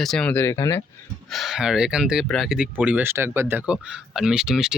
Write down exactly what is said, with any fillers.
আছে আমাদের এখানে। আর এখান থেকে প্রাকৃতিক পরিবেশটা একবার দেখো, আর মিষ্টি মিষ্টি